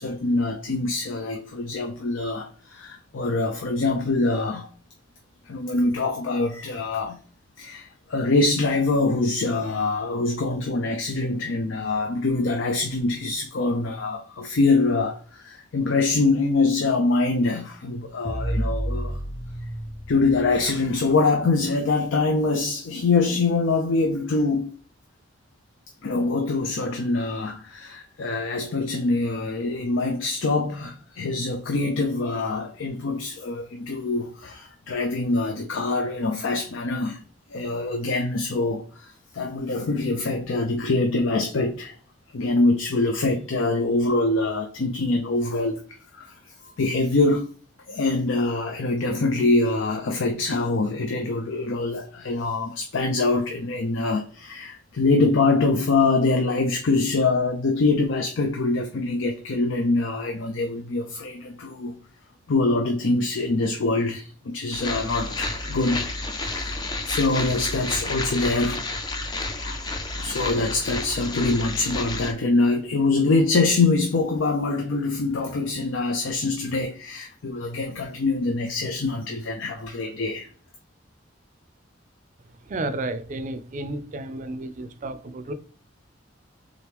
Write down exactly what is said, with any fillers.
certain uh, things, uh, like for example, uh, or uh, for example, uh, you know, when we talk about uh, a race driver who's uh, who's gone through an accident, and uh, due to that accident, he's gone uh, a fear uh, impression in his uh, mind. Uh, you know. Uh, due to that accident. So what happens at that time is he or she will not be able to, you know, go through certain uh, uh, aspects, and uh, it might stop his uh, creative uh, inputs uh, into driving uh, the car in a fast manner uh, again. So that will definitely affect uh, the creative aspect again, which will affect uh, the overall uh, thinking and overall behavior, and uh, you know, it definitely uh, affects how it, it, all- it all, you know, spans out in, in uh, the later part of uh, their lives, because uh, the creative aspect will definitely get killed, and uh, you know, they will be afraid to do a lot of things in this world, which is uh, not good. So that's that's also there. So that's that's uh, pretty much about that. And uh, it was a great session. We spoke about multiple different topics in uh, sessions today. We will again continue in the next session. Until then, have a great day. Yeah, right. Any any time when we just talk about